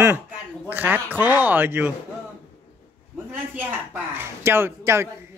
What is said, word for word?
คัดข้ออยู่มึงกำลังเสียหาป่าเจ้าเจ้า